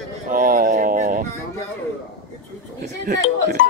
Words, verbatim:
哦。你现在如果